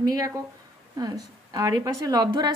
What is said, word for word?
MiG একক আর এ পাশে লব্ধ রাশি